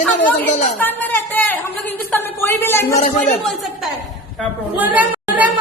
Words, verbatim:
हम लोग हिंदुस्तान में रहते हैं, हम लोग हिंदुस्तान में कोई भी लैंग्वेज कोई भी बोल सकता है। बोल रहे